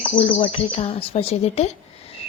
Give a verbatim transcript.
called വാട്ടറിൽ transfer ചെയ്തിട്ട്